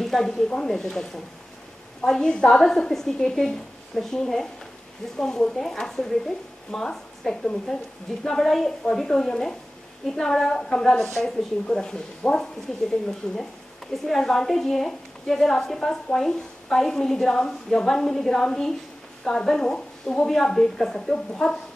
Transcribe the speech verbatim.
Beta decay को हम major करते हैं। और ये ज़्यादा सोफिस्टिकेटेड मशीन है जिसको हम बोलते हैं एक्सेलरेटेड मास स्पेक्ट्रोमीटर। जितना बड़ा ये ऑडिटोरियम है इतना बड़ा कमरा लगता है इस मशीन को रखने को, बहुत सोफिस्टिकेटेड मशीन है। इसमें एडवांटेज ये है कि अगर आपके पास पॉइंट फाइव मिलीग्राम या वन मिलीग्राम भी कार्बन हो तो वो भी आप डेट कर सकते हो, बहुत